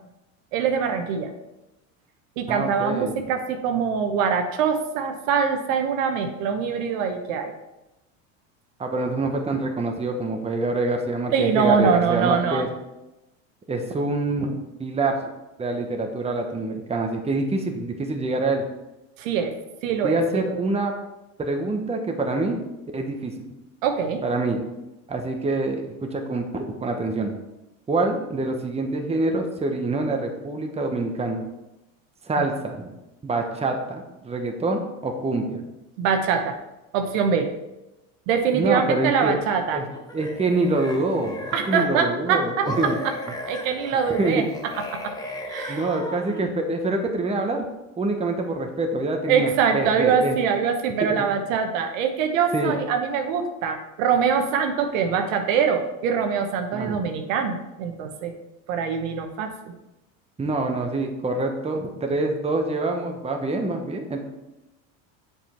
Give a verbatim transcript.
Él es de Barranquilla. Y cantaba ah, okay. música así como guarachosa, salsa, es una mezcla, un híbrido ahí que hay. Ah, pero entonces no fue tan reconocido como fue Gabriel García Márquez. Sí, no, no, no, no, no. Es un pilar de la literatura latinoamericana, así que es difícil, difícil llegar a él. Sí es, sí lo es. Voy a hacer una pregunta que para mí es difícil. Ok. Para mí. Así que escucha con, con atención. ¿Cuál de los siguientes géneros se originó en la República Dominicana? ¿Salsa, bachata, reggaetón o cumbia? Bachata, opción B. Definitivamente no, la es bachata. Que, es que ni lo dudó. Es que ni lo dudó. Es que ni lo dudé. No, casi que espero que termine de hablar únicamente por respeto. Ya exacto, algo así, algo así, pero la bachata. Es que yo sí. soy, a mí me gusta Romeo Santos, que es bachatero, y Romeo Santos ah. es dominicano. Entonces, por ahí vino fácil. No, no, sí, correcto. tres, dos llevamos. Vas bien, vas bien.